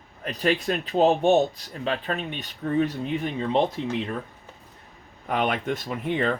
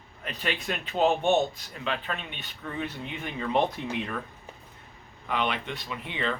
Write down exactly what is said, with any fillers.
it takes in twelve volts, and by turning these screws and using your multimeter, uh, like this one here,